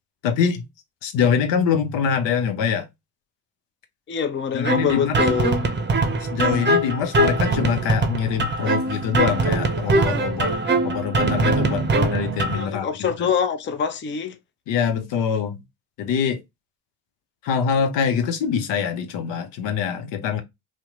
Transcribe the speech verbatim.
Tapi sejauh ini kan belum pernah ada yang nyoba ya. Iya, belum ada yang nyoba, betul. Sejauh ini di Mars mereka cuma kayak ngirim probe gitu doang, kayak robot-robot robot-robot apa itu buat penelitian mineral. Observe gitu doang, observasi. Iya betul. Jadi hal-hal kayak gitu sih bisa ya dicoba, cuman ya kita